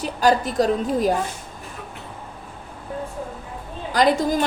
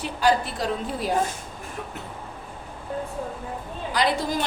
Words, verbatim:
आरती करून घेऊया. आणि तुम्ही